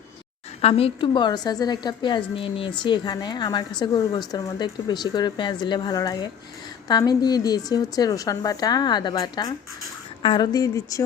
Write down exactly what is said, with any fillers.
আমি একটু বড় সাইজের একটা পেঁয়াজ নিয়ে নিয়েছি এখানে। আমার কাছে গরুর গোশতের মধ্যে একটু বেশি করে পেঁয়াজ দিলে ভালো লাগে। তো আমি দিয়ে দিয়েছি হচ্ছে রসুন বাটা, আদা বাটা, আরও দিয়ে দিচ্ছি